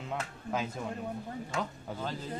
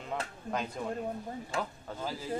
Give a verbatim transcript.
पाइन्छ भन्नु हो हजुर